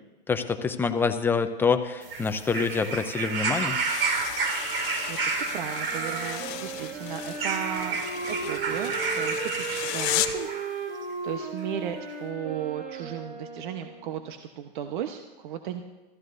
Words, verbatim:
То, что ты смогла сделать то, на что люди обратили внимание? Вот и ты правильно повернул. Действительно, это подобие, это эстетическая мысль. То есть мерять по чужим достижениям. У кого-то что-то удалось, у кого-то